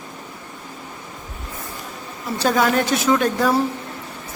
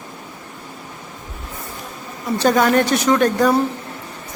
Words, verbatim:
आमच्या गाण्याचे शूट एकदम